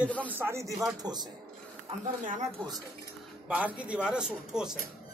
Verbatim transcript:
एकदम सारी दीवार ठोस है, अंदर में आना ठोस है, बाहर की दीवारें ठोस है।